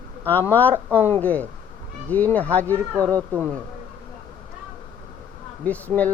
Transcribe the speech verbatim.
আমার অঙ্গে জিন হাজির করো তুমি। বিসমিল্লাহ।